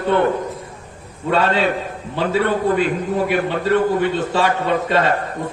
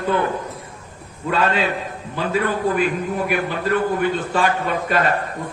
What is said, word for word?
तो पुराने मंदिरों को भी, हिंदुओं के मंदिरों को भी जो साठ वर्ष का है उस